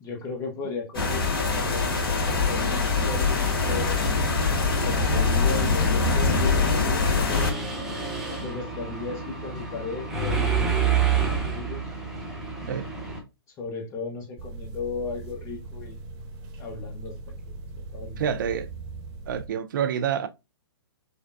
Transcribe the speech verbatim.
Yo creo que podría coger. Estaría así con mi pared, sí. Sobre todo, no sé, comiendo algo rico y hablando hasta que se acabe. Fíjate, aquí en Florida